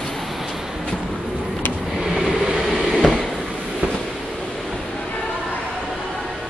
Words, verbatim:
(no speech)